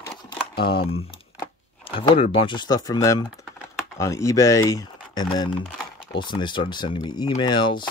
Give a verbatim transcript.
Um, I've ordered a bunch of stuff from them on eBay, and then all of a sudden they started sending me emails.